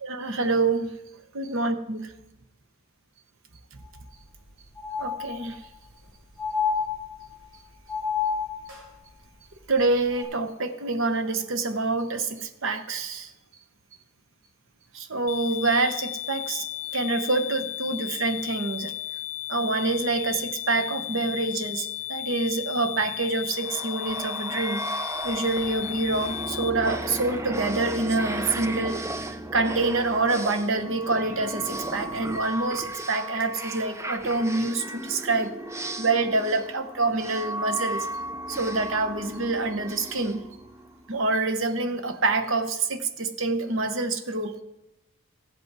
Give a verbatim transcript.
Yeah, hello. Good morning. Okay. Today topic we're gonna discuss about six packs. So where six packs can refer to two different things. Uh, one is like a six pack of beverages, that is a package of six units of a drink, usually a beer or soda, sold together in a single container or a bundle. We call it as a six pack. And one more six pack abs is like a term used to describe well developed abdominal muscles so that are visible under the skin or resembling a pack of six distinct muscles group